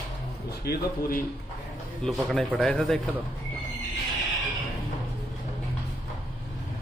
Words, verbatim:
उसकी तो पूरी लुपकना ही पड़ा है, ऐसा देखा तो